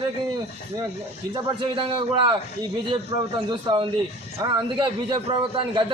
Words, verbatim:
కించపరిచే విధంగా కూడా ఈ బీజేపీ ప్రభుత్వం చూస్తూ ఉంది. అందుకే బీజేపీ ప్రభుత్వాన్ని గద్దె